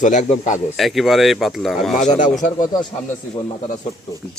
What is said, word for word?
চলে একদম কাগজ একেবারে পাতলা। আর মাথাটা ওষার কত, সামনে চিকন, মাথাটা ছোট্ট।